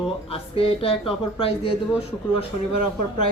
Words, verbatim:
তো আজকে এটা একটা অফার প্রাইস দিয়ে দেবো, শুক্রবার শনিবার অফার প্রাইস।